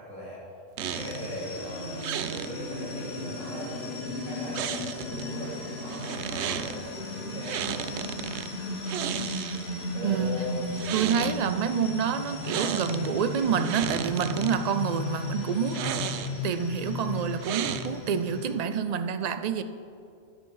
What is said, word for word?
Tôi thấy là mấy môn đó nó kiểu gần gũi với mình đó, tại vì mình cũng là con người mà, mình cũng muốn tìm hiểu con người, là cũng muốn tìm hiểu chính bản thân mình đang làm cái gì.